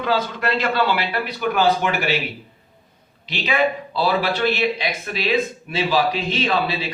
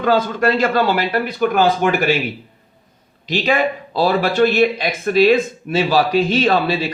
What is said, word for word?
Transport करेंगी, अपना momentum भी इसको ट्रांसपोर्ट करेंगी, ठीक है। और बच्चों ये एक्स रेज ने वाकई ही हमने देखा